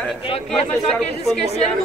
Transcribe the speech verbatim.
Mas só que eles esqueceram